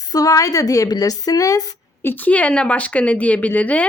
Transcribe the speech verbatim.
Zwei de diyebilirsiniz. iki yerine başka ne diyebilirim?